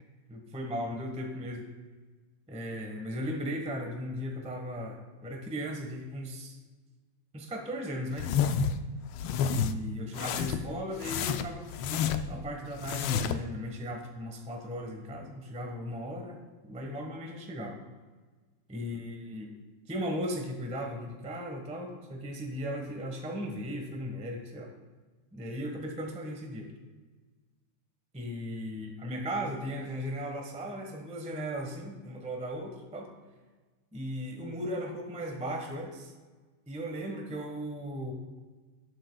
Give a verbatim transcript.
Foi mal, não deu tempo mesmo. É, mas eu lembrei, cara, de um dia que eu tava. Eu era criança, de uns, uns quatorze anos, né? E eu chegava da escola, daí eu chegava na parte da tarde, né? Minha mãe chegava tipo umas quatro horas em casa. Eu chegava uma hora, daí logo minha mãe já chegava. E tinha uma moça que cuidava aqui de casa e tal, só que esse dia ela, acho que ela não veio, foi no médico, sei lá. Daí eu acabei ficando sozinho esse dia. E a minha casa tem a, tem a janela da sala, né? São duas janelas assim, uma do lado da outra e tal. E o muro era um pouco mais baixo antes. E eu lembro que eu